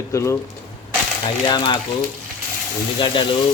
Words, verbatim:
వ్యక్తులు అయ్యా మాకు ఉల్లిగడ్డలు